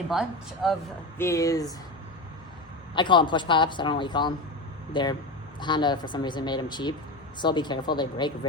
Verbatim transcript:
A bunch of these, I call them push pops, I don't know what you call them. They're, Honda for some reason made them cheap, so be careful, they break